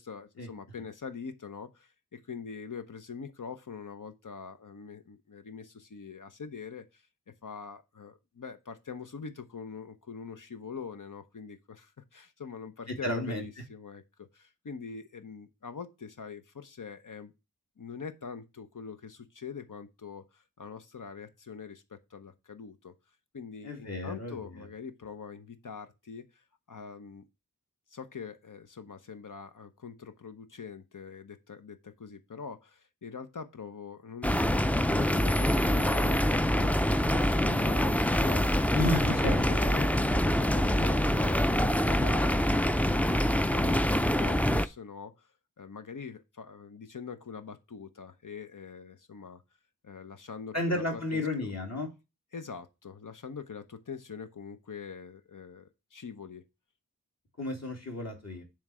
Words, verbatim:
Sì. insomma appena è salito, no, e quindi lui ha preso il microfono una volta, ehm, me mhmm, rimessosi a sedere e fa: "Uhm, beh, partiamo subito con u con uno scivolone", no, quindi co insomma non partiamo Letteralmente. benissimo, ecco. Quindi, ehm, a volte sai, forse è non è tanto quello che succede quanto la nostra reazione rispetto all'accaduto. È Quindi vero, è intanto vero. magari provo a invitarti a mhmm, so che, ehm, insomma sembra, uhm, controproducente detta detta così, però in realtà provo non Cosa succede? no, ehm, magari fa uhm, dicendo anche una battuta e, ehm, insomma, ehm, lasciando che la Prenderla tua con tensio ironia, no? esatto, lasciando che la tua tensione comunque, ehm, scivoli. Come sono scivolato io.